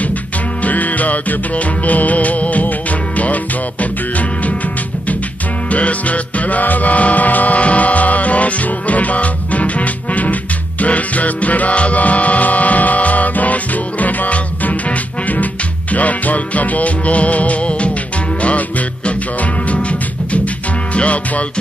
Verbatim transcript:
Mira que pronto vas a partir. Desesperada, no sufra más. Desesperada, no sufra más. Ya falta poco para descansar. Ya falta